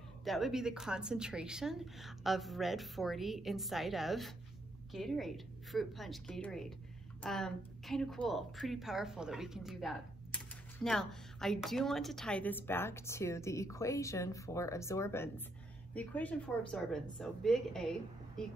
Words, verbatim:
That would be the concentration of Red forty inside of Gatorade, Fruit Punch Gatorade. Um, kind of cool, pretty powerful that we can do that. Now, I do want to tie this back to the equation for absorbance. The equation for absorbance, so big A